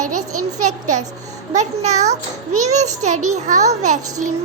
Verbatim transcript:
virus infect us. But now we will study how vaccine